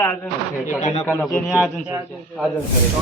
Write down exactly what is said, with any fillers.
अजून